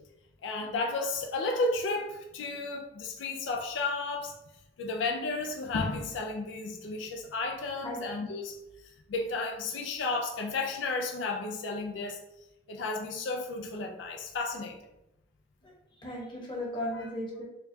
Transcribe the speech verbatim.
And that was a little trip to the streets of shops, to the vendors who have been selling these delicious items, and those big time sweet shops, confectioners who have been selling this. It has been so fruitful and nice, fascinating. Thank you for the conversation.